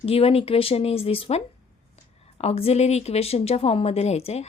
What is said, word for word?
Given equation is this one. Auxiliary इक्वेशनच्या फॉर्ममध्ये लिहायचं आहे.